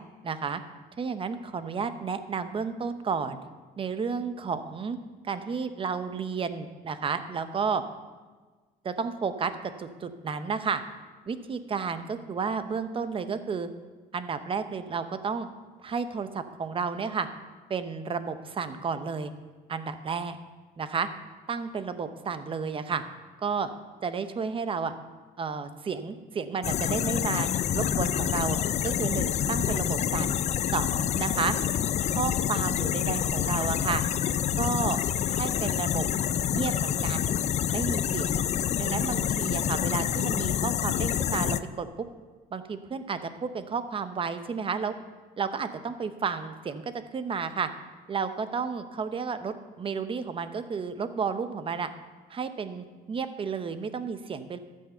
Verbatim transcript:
นะคะถ้าอย่างนั้นขออนุญาตแนะนำเบื้องต้นก่อนในเรื่องของการที่เราเรียนนะคะแล้วก็จะต้องโฟกัสกับจุดๆนั้นนะคะวิธีการก็คือว่าเบื้องต้นเลยก็คืออันดับแรกเลยเราก็ต้องให้โทรศัพท์ของเราเนี่ยค่ะเป็นระบบสั่นก่อนเลยอันดับแรกนะคะตั้งเป็นระบบสั่นเลยอะค่ะก็จะได้ช่วยให้เราอะเอ่อเสียงเสียงมันจะได้ไม่มารบกวนของเราก็คือหนึ่งตั้งเป็นระบบสั่นสองนะคะข้อความหรือใดๆของเราอะค่ะก็ให้เป็นระบบเงียบเหมือนกันไม่มีเสียงดังนั้นบางทีอะค่ะเวลาที่มันมีข้อความเด้งขึ้นมาเราไปกดปุ๊บบางทีเพื่อนอาจจะพูดเป็นข้อความไว้ใช่ไหมคะแล้วเราก็อาจจะต้องไปฟังเสียงก็จะขึ้นมาค่ะเราก็ต้องเขาเรียกว่าลดเมโลดีของมันก็คือลดวอลลุ่มของมันอะให้เป็นเงียบไปเลยไม่ต้องมีเสียงไป